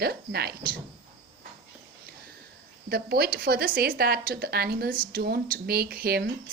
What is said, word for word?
the night. The poet further says that the animals don't make him